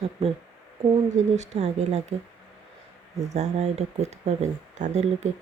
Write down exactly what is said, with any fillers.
আপনার কোন জিনিসটা আগে লাগে, যারা এটা করতে পারবেন তাদের লোকে